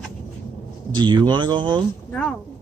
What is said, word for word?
Do you want to go home? No.